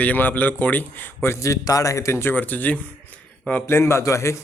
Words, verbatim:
त्याच्यामुळे आपल्याला कोळी वरची जी ताड आहे त्यांच्यावरची जी प्लेन बाजू आहे